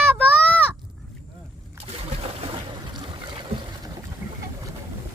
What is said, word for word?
Bu.